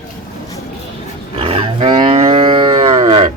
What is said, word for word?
(no speech)